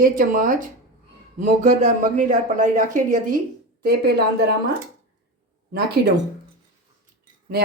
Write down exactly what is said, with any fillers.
બે ચમચ મોગર દાળ મગની દાળ પલાળી રાખેલી હતી તે પહેલાં અંદર આમાં નાખી દઉં.